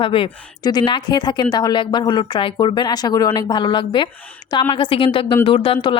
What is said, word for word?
ঠিকঠাকভাবে যদি না খেয়ে থাকেন তাহলে একবার হলো ট্রাই করবেন, আশা করি অনেক ভালো লাগবে। তো আমার কাছে কিন্তু একদম দুর্দান্ত